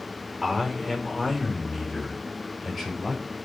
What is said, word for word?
I am Iron Meter, and shall not